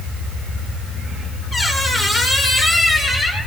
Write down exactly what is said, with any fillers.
(no speech)